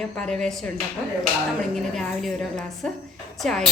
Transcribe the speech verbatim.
പരവേശം ഉണ്ട്. അപ്പം നമ്മളിങ്ങനെ രാവിലെ ഓരോ ഗ്ലാസ് ചായ